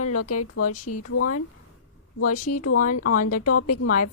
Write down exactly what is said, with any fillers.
Look at worksheet one. Worksheet one on the topic My